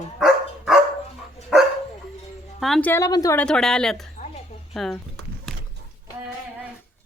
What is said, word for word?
आमच्या याला पण थोड्या थोड्या आल्यात. हां